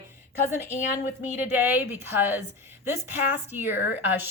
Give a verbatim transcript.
cousin Ann with me today because this past year uh, she